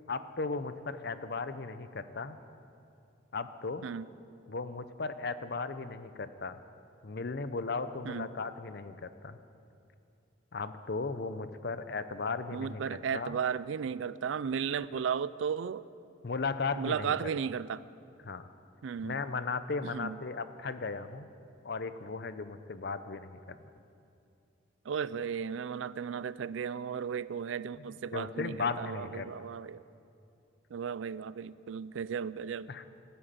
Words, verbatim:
अब तो वो मुझ पर एतबार भी नहीं करता, अब तो वो मुझ पर एतबार भी नहीं करता, मिलने बुलाओ तो मुलाकात भी नहीं करता। अब तो वो मुझ पर एतबार भी मुझ नहीं पर करता, एतबार भी नहीं करता, मिलने बुलाओ तो मुलाकात भी मुलाकात नहीं भी नहीं करता। हाँ, मैं मनाते मनाते अब थक गया हूँ, और एक वो है जो मुझसे बात भी नहीं करता। ओए भाई, मैं मनाते मनाते थक गया हूँ, और वो एक वो है जो मुझसे बात भी नहीं करता। वाह भाई वाह, बिल्कुल गजब गजब।